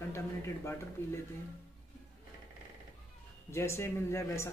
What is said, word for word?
contaminated water P लेते हैं, जैसे मिल जाए वैसा